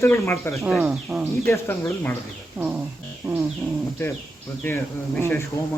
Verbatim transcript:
ಮಾಡ್ತಾರೆ ಅಷ್ಟೇ. ಈ ದೇವಸ್ಥಾನಗಳಲ್ಲಿ ಮಾಡೋದಿಲ್ಲ. ಮತ್ತೆ ಪ್ರತಿ ವಿಶೇಷ ಹೋಮ